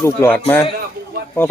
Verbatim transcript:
ลูกหลอดมา